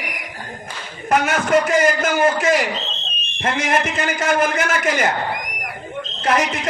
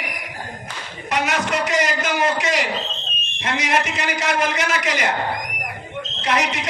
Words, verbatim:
पन्नास खोके एकदम ओके. ह्या ठिकाणी काय वल्गना केल्या काही ठिकाणी